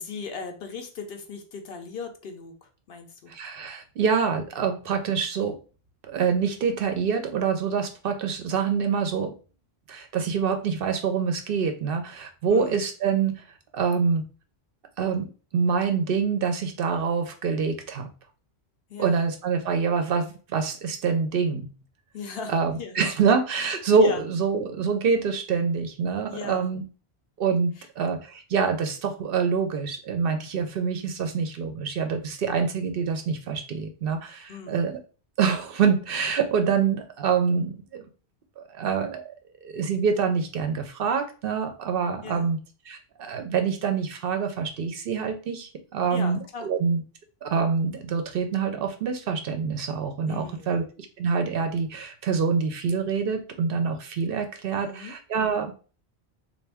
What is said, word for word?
Sie, äh, berichtet es nicht detailliert genug, meinst du? Ja, äh, praktisch so, äh, nicht detailliert oder so, dass praktisch Sachen immer so dass ich überhaupt nicht weiß, worum es geht, ne? Wo Mhm. ist denn, ähm, ähm, mein Ding, das ich darauf gelegt habe? Und dann Ja. ist meine Frage: „Ja, wa was was ist denn Ding?“ Ja, Ähm, ja, ne? So ja. so so geht es ständig, ne? Ja. Ähm, und, äh, ja, das ist doch, äh, logisch. Äh, meinte ich: „Ja, für mich ist das nicht logisch.“ Ja, du bist die Einzige, die das nicht versteht, ne? Mhm. Äh, und und dann, ähm, äh, sie wird dann nicht gern gefragt, ne? Aber, Ja. ähm, äh, wenn ich dann nicht frage, verstehe ich sie halt nicht. Ja, Ähm, klar. und, ähm, so treten halt oft Missverständnisse auch und auch weil Mhm. ich bin halt eher die Person, die viel redet und dann auch viel erklärt. Mhm. Ja